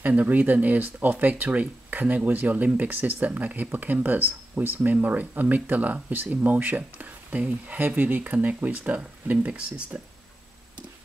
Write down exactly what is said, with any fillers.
And the reason is olfactory connect with your limbic system, like hippocampus with memory, amygdala with emotion. They heavily connect with the limbic system.